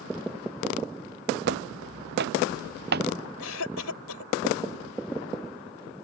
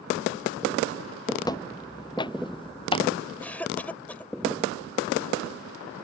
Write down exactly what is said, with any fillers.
(no speech)